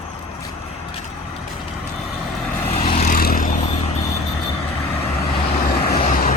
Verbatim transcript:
(no speech)